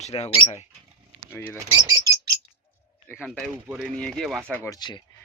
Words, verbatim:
দেখো কোথায়, ওই যে দেখো এখানটায় উপরে নিয়ে গিয়ে বাসা করছে।